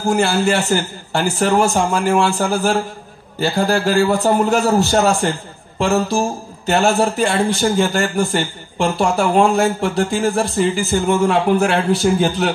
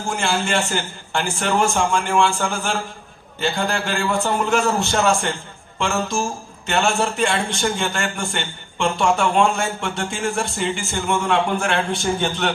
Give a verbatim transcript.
कोणी आणली असेल आणि सर्वसामान्य माणसाला जर एखाद्या गरीबाचा मुलगा जर हुशार असेल परंतु त्याला जर ते ऍडमिशन घेता येत नसेल परंतु आता ऑनलाईन पद्धतीने जर सीईटी सेल मधून आपण जर ऍडमिशन घेतलं